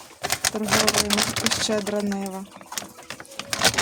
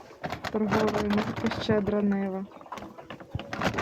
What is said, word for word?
торгової марки «Щедра Нива».